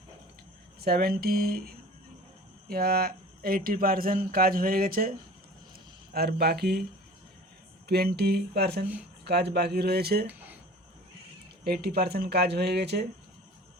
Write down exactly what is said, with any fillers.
Seventy এইটি percent কাজ হয়ে গেছে, আর বাকি টোয়েন্টি পারসেন্ট কাজ বাকি রয়েছে। এইটি পারসেন্ট কাজ হয়ে গেছে।